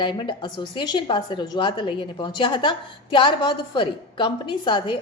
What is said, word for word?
Diamond association પાસે રજૂઆત લઈ અને પહોંચ્યા હતા. ત્યારબાદ ફરી કંપની સાથે